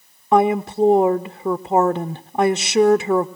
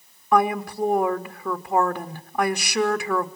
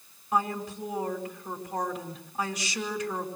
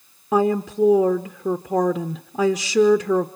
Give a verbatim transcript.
I implored her pardon. I assured her of